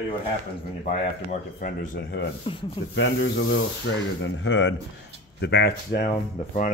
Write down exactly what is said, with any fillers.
I'll tell you what happens when you buy aftermarket fenders and hood. The fender's a little straighter than hood. The back's down, the front